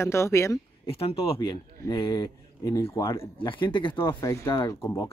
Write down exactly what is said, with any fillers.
¿Están todos bien? Están todos bien. Eh, en el cual, la gente que ha estado afectada, convocada